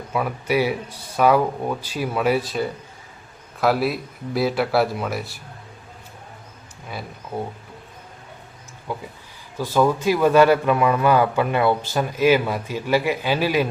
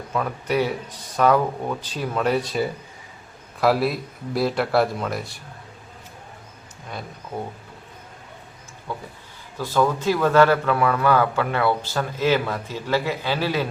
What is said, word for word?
પણ તે સાવ ઓછી મળે છે, ખાલી બે ટકા જ મળે છે એન ઓ ટુ. ઓકે, તો સૌથી વધારે પ્રમાણમાં આપણને ઓપ્શન એ માંથી એટલે કે એનિલિન